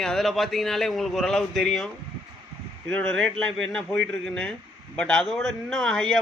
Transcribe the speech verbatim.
அதில் பார்த்தீங்கனாலே உங்களுக்கு ஓரளவு தெரியும் இதோட ரேட்லாம் இப்போ என்ன போயிட்டுருக்குன்னு. பட் அதோட இன்னும் ஹையாக